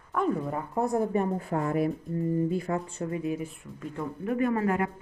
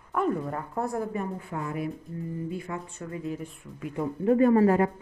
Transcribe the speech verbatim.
Allora, cosa dobbiamo fare? Mm, vi faccio vedere subito. Dobbiamo andare a